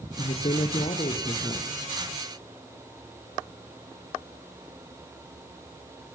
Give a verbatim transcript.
Bisogna tirare il